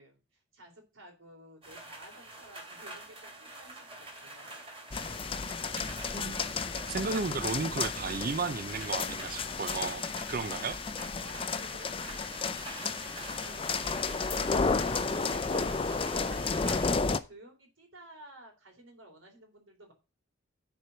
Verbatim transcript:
자숙하고 내 자아 성찰하고 이런 게 좀 필요한 것 같아요. 생각해보니까 러닝크루에 다 이만 있는 거 아닌가 싶어요. 그런가요? 조용히 뛰다 가시는 걸 원하시는 분들도 막